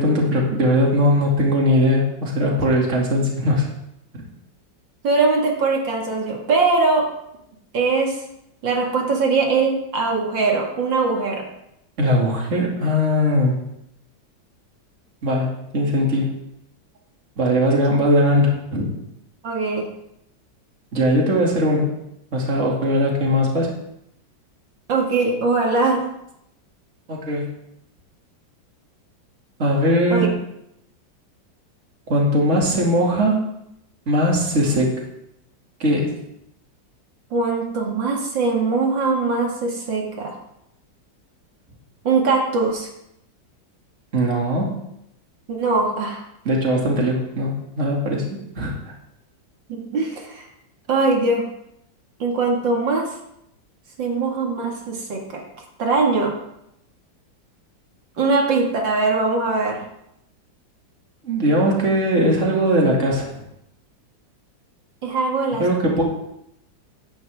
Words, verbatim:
tanto, pero de verdad no, no tengo ni idea. O será por el cansancio, no sé. Seguramente es por el cansancio, pero es... La respuesta sería el agujero, un agujero. El agujero. Ah. Vale, tiene sentido. Vale, vas, gan- vas ganando. Ok, Ya, yo te voy a hacer uno. O sea, ojalá que más fácil. ok, ojalá. Ok. A ver. Ok, Cuanto más se moja, más se seca. ¿Qué es? cuanto más se moja, más se seca. Un cactus. No. No. ah. De hecho, bastante lejos. No, nada parecido. Ay, Dios. En cuanto más se moja, más se seca. Qué extraño. Una pista, a ver, vamos a ver. Digamos que es algo de la casa. Es algo de las... Algo que po-